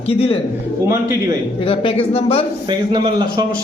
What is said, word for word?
কি দিলেন? ওমান টিডি ভাই। এটা প্যাকেজ নাম্বার প্যাকেজ নাম্বার সর্বশেষ